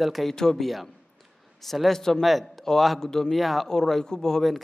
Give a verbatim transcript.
dalka Itoobiya. Celeste Med oo ah gudoomiyaha urur ay ku bohobeen